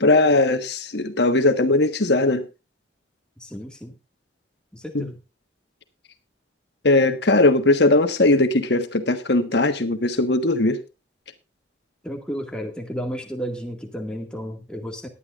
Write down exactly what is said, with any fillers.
para talvez até monetizar, né? Sim, sim, com certeza. É, cara, eu vou precisar dar uma saída aqui, que vai ficar, tá ficando tarde, vou ver se eu vou dormir. Tranquilo, cara. Eu tenho que dar uma estudadinha aqui também, então eu vou, se-